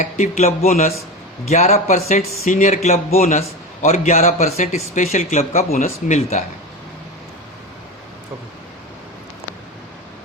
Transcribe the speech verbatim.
Active club bonus, ग्यारह percent senior club bonus और ग्यारह परसेंट स्पेशल क्लब का बोनस मिलता है।